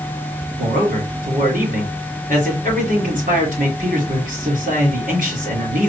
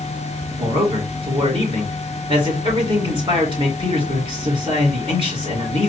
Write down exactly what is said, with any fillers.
Moreover, toward evening, as if everything conspired to make Petersburg society anxious and uneasy,